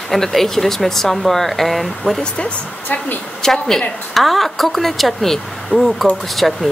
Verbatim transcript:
En dat eet je dus met sambar en... What is this? Chutney. Chutney. Coconut. Ah, coconut chutney. Oeh, kokos chutney.